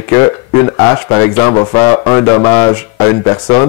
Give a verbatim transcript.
qu'une hache, par exemple, va faire un dommage à une personne,